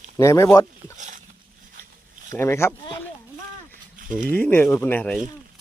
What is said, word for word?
เหนื่อยไหมบดเหนื่อยไหมครับเหนื่อยมากนี่เหนื่อยอุปนัยอะไร